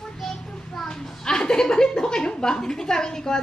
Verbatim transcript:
Ate, balit daw kayong bag. Sabi ni Kuya.